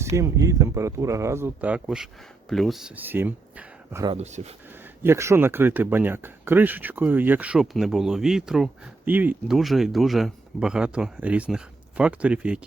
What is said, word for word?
сім і температура газу також плюс сім градусів. Якщо накрити баняк кришечкою, якщо б не було вітру і дуже-дуже багато різних факторів, які